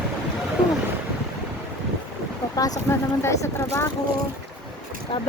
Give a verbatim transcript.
Papasok na naman tayo sa trabaho.